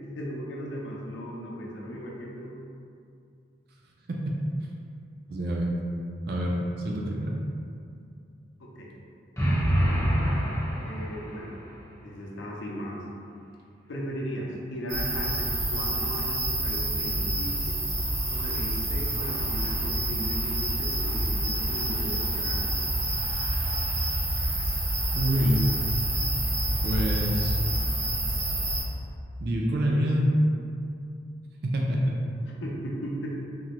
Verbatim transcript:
Supongo que los demás no, no pensaron igual que tú. Pues ya ves. A ver, suéltate una. Ok. Eh, bueno, esta está así más. ¿Preferirías ir a la cárcel cuatro años por algo que no hiciste o tener un sexo en la vida horriblemente suficientemente duro y desagradable? Uy, pues vivir con el miedo.